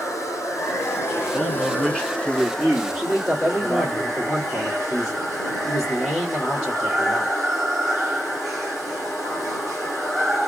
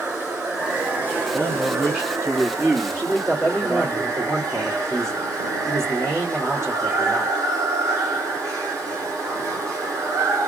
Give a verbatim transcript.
And I wish to refuse. She waked up every morning with the one thing that pleased him. He was the name and object of her life.